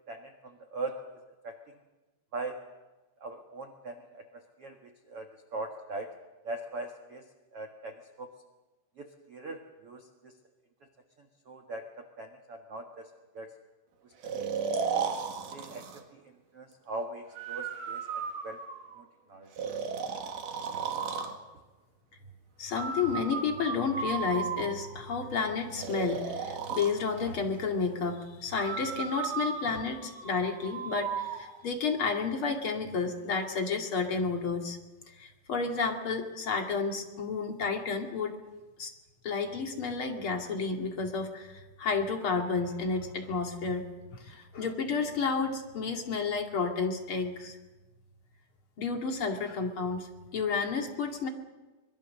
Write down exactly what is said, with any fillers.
planet from the Earth is affecting by our own planet atmosphere, which uh, distorts light. That's why space uh, telescopes gives clearer views. This intersection show that the planets are not just objects we study. They actively influence how we explore space and develop new technology. Something many people don't realize is how planets smell based on their chemical makeup. Scientists cannot smell planets directly, but they can identify chemicals that suggest certain odors. For example, Saturn's moon Titan would s- likely smell like gasoline because of hydrocarbons in its atmosphere. Jupiter's clouds may smell like rotten eggs due to sulfur compounds. Uranus could smell